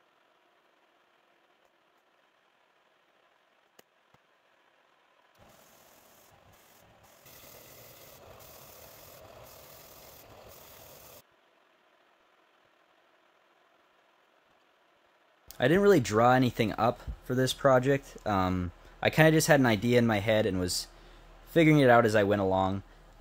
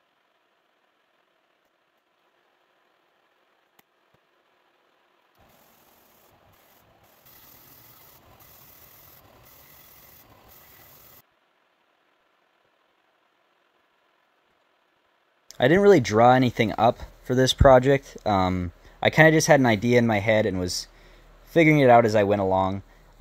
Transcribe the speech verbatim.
I didn't really draw anything up for this project. Um, I kind of just had an idea in my head and was figuring it out as I went along.